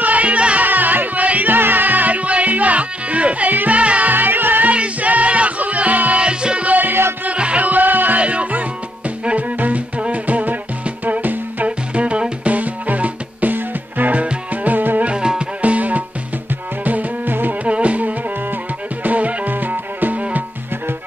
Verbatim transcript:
ويلي ويلي ويلي ويلي ويلي شيخ شغل يطرح والو